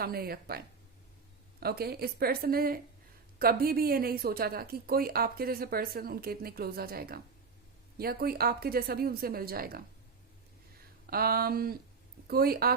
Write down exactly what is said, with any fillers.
सामने नहीं रख पाए। Okay okay? इस पर्सन ने कभी भी ये नहीं सोचा था कि कोई आपके जैसा पर्सन उनके इतने क्लोज आ जाएगा या कोई आपके जैसा भी उनसे मिल जाएगा। um, कोई आप